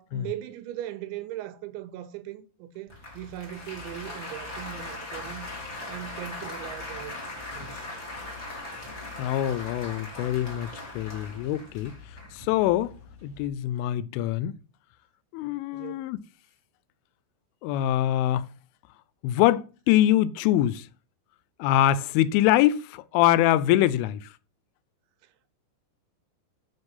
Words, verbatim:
Hmm. Maybe due to the entertainment aspect of gossiping, okay, we find it to be very engrossing and entertaining and tend to rely on it much. Oh, oh, very much, very okay. So it is my turn. Yep. Mm, uh, what do you choose? A city life or a village life?